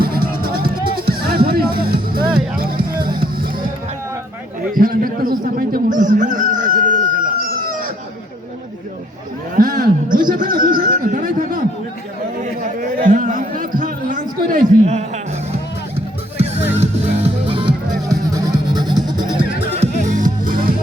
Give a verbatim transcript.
হ্যাঁ বসে থাকো বসে থাকো দাঁড়াই থাকো হ্যাঁ আমরা লাঞ্চ করে আইছি